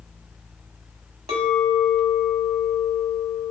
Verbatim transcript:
(no speech)